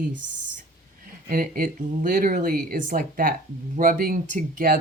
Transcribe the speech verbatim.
peace. And it, it literally is like that rubbing together